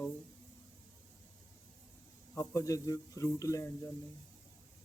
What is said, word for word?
ਆਪਾਂ ਜਦ ਫਰੂਟ ਲੈਣ ਜਾਂਦੇ